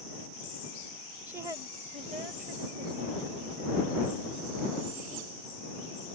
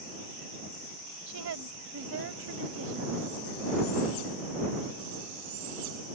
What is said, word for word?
She had reserved her decision until Tuesday.